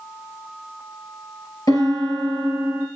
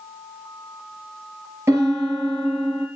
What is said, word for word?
(no speech)